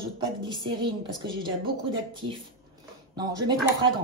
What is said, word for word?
J'ajoute pas de glycérine parce que j'ai déjà beaucoup d'actifs. Non, je vais mettre la fragrance.